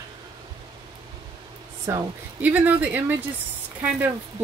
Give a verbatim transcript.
So even though the image is kind of